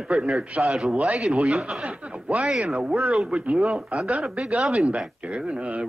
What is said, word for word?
pretty near the size of a wagon wheel. Why in the world would you... Well, I got a big oven back there, and uh,